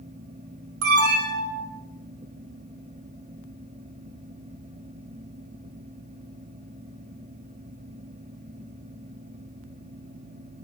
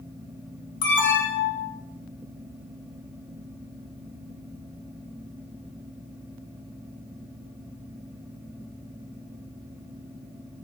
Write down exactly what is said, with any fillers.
(no speech)